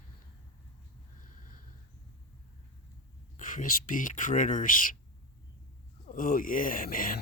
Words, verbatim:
Crispy critters. Oh yeah, man.